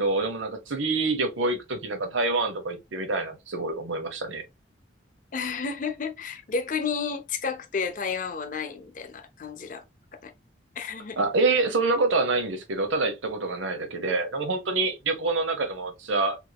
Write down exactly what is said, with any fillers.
でもなんか次旅行行くときなんか台湾とか行ってみたいなってすごい思いましたね。逆に近くて台湾はないみたいな感じだかね。あ、えーそんなことはないんですけど、ただ行ったことがないだけで、でも本当に旅行の中でも私は